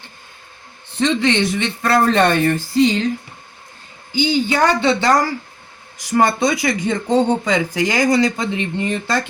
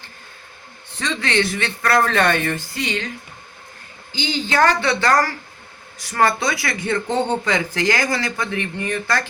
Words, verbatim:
Сюди ж відправляю сіль. І я додам шматочок гіркого перця. Я його не подрібнюю, так